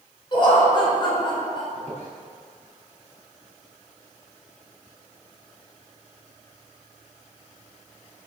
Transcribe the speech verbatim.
(no speech)